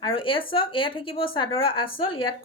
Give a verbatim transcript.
আৰু এ চাওক এয়া থাকিব চাদৰৰ আঁচল, ইয়াত